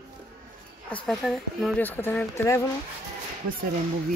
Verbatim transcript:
Aspetta che non riesco a tenere il telefono. Questo è Rainbow